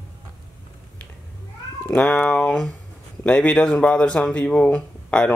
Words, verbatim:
Now, maybe it doesn't bother some people. I don't